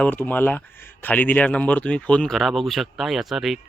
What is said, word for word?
त्यावर तुम्हाला खाली दिलेल्या नंबरवर तुम्ही फोन करा. बघू शकता याचा रेट